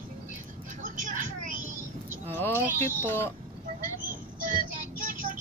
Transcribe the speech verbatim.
Okay po.